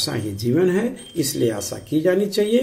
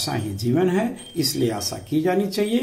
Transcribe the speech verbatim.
आशा ही जीवन है, इसलिए आशा की जानी चाहिए।